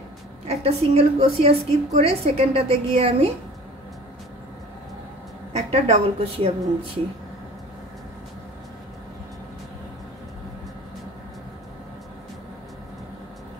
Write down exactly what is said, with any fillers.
একটা single ক্রোশিয়া skip করে সেকেন্ডটাতে গিয়ে আমি একটা ডাবল ক্রোশিয়া বুনছি।